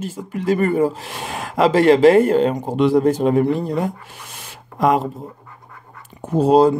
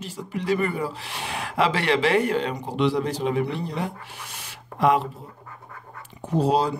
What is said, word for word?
Je dis ça depuis le début. Alors, abeille, abeille, et encore deux abeilles sur la même ligne là. Arbre, couronne.